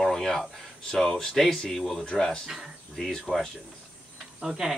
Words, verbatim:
borrowing out. So Stacy will address these questions. Okay.